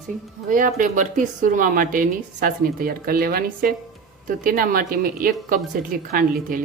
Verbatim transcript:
હવે આપણે બરફી ચૂરમા માટેની ચાસણી તૈયાર કરી લેવાની છે. તો તેના માટે મેં એક કપ જેટલી ખાંડ લીધેલી